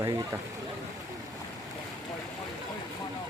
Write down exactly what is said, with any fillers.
Kita.